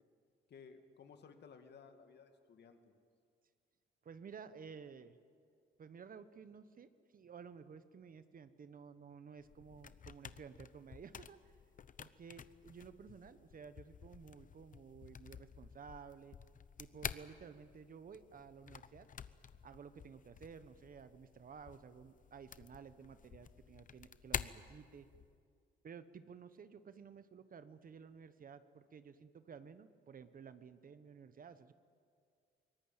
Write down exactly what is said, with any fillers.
que, ¿cómo es ahorita la vida, la vida de estudiante? Pues mira, eh, pues mira, Raúl, que no sé, sí, o a lo mejor es que mi vida de estudiante no, no, no es como, como un estudiante promedio. Porque yo en lo personal, o sea, yo soy como muy, como muy, muy responsable. Tipo, yo literalmente, yo voy a la universidad, hago lo que tengo que hacer, no sé, hago mis trabajos, hago adicionales de materias que tenga que, que lo necesite. Pero tipo, no sé, yo casi no me suelo quedar mucho allá en la universidad porque yo siento que al menos, por ejemplo, el ambiente en mi universidad, o sea, yo